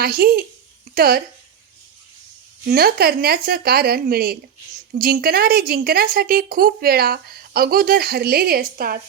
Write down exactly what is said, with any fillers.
नाही तर न करण्याचं कारण मिळेल. जिंकणारे जिंकण्यासाठी खूप वेळा अगोदर हरलेले असतात.